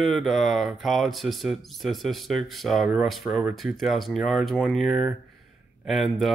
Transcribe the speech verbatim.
Uh, college statistics, uh, we rushed for over two thousand yards one year, and uh,